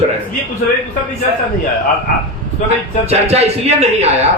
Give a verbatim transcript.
इसलिए कुछ कुछ विषय चर्चा नहीं आया। चर्चा इसलिए नहीं आया